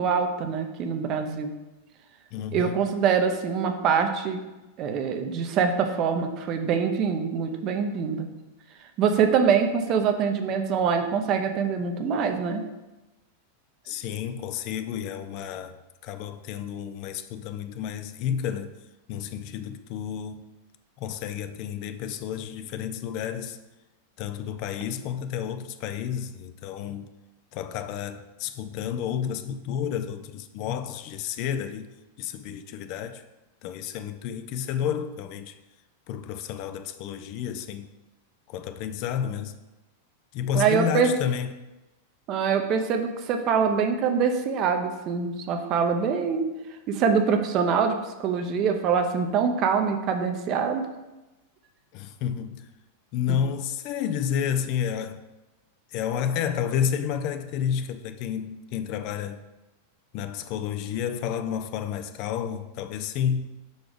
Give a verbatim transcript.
alta, né, aqui no Brasil. Uhum. Eu considero assim uma parte, é, de certa forma, que foi bem-vinda, muito bem-vinda. Você também, com seus atendimentos online, consegue atender muito mais, né? Sim, consigo, e é uma acaba tendo uma escuta muito mais rica, né? No sentido que tu consegue atender pessoas de diferentes lugares, tanto do país quanto até outros países. Então, tu acaba escutando outras culturas, outros modos de ser ali, de subjetividade. Então, isso é muito enriquecedor, realmente, para o profissional da psicologia, assim, quanto aprendizado mesmo. E possibilidade perce... também. Ah, eu percebo que você fala bem cadenciado, assim, sua fala bem... Isso é do profissional de psicologia, falar assim tão calmo e cadenciado? Não sei dizer, assim, é, é, uma, é talvez seja uma característica para quem, quem trabalha na psicologia, falar de uma forma mais calma, talvez sim.